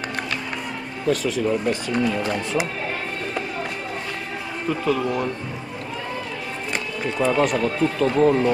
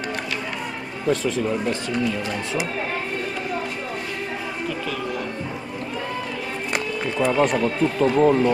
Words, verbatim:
Questo sì, dovrebbe essere il mio, penso. Tutto tuo. E quella cosa con tutto pollo